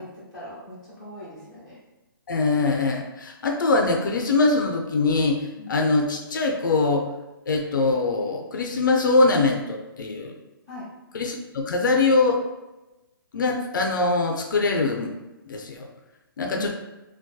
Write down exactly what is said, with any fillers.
ってたらめっちゃ可愛いですよね。ええええ。あとはね、クリスマスの時に、あの、ちっちゃいこう、えっと、クリスマスオーナメントっていう、はい。クリスマスの飾りを、が、あの、作れるんですよ。なんかちょっと